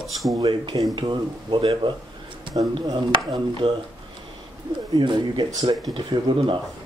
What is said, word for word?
school they came to, and whatever, and and and uh, you know, you get selected if you're good enough.